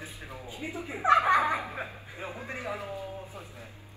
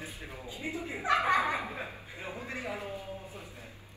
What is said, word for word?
君ときゅう。いや本当にあのそうですね。